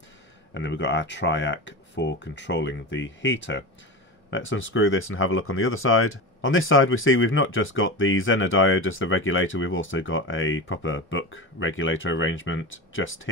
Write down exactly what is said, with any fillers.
And then we've got our triac for controlling the heater. Let's unscrew this and have a look on the other side. On this side we see we've not just got the Zener diode as the regulator, we've also got a proper buck regulator arrangement just here.